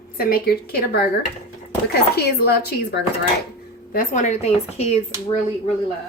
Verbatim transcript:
to make your kid a burger, because kids love cheeseburgers, right? That's one of the things kids really, really love.